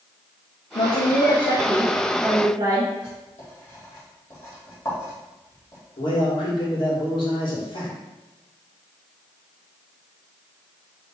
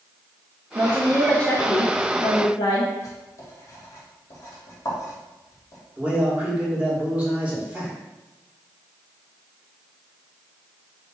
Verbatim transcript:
Non ti devi lasciar qui? My reply. The way our creeping with their bullseyes are fat.